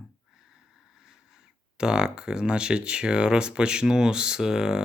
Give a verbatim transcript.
Так, значить, розпочну з